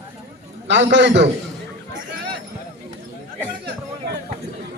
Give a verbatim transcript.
ನಾಲ್ಕೈದು